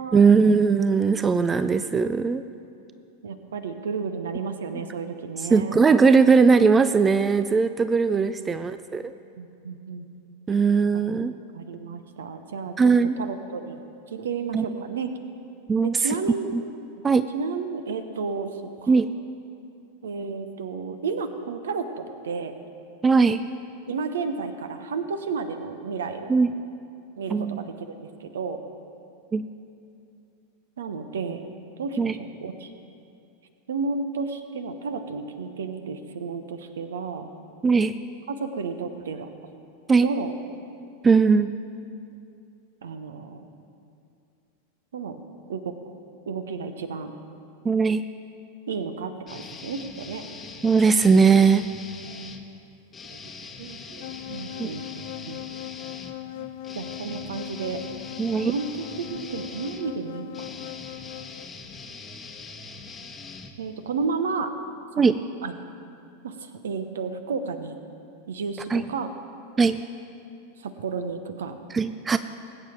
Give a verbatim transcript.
うーん、そうなんです。やっぱりぐるぐるなりますよね、そういう時すっね。ごいぐるぐるなりますね。ずーっとぐるぐるしてます。うんうんうん。うーん。わかりました。じゃあちょっはい。とタロットに聞いてみましょうかね。え、ちなみに、はい。ちなみに、えっと、そうか。はい。えっと、今、このタロットって、はい。今現在から半年までの未来をはい。見ることができるんですけど、なので、どうしましょう。お質問としては、タロットに聞いてみる質問としては、はい。家族にとっては、はい。どの、うん。あの、どの動動きが一番はい。いいのかって感じですね、きっとね。そうですね。うん。じゃあ、そんな感じで、はい。半年って何で見ようかな。えっと、このまま、はい。あの、まあ、えっと、福岡に移住すはい。るか、はい。札幌に行くか、はい。